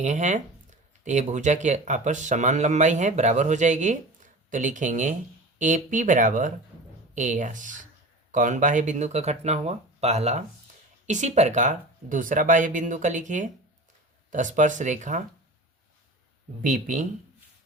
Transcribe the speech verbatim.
ये हैं तो ये भुजा की आपस समान लंबाई है, बराबर हो जाएगी। तो लिखेंगे ए पी बराबर ए एस। कौन बाह्य बिंदु का घटना हुआ? पहला। इसी प्रकार दूसरा बाह्य बिंदु का लिखिए तो स्पर्श रेखा बी पी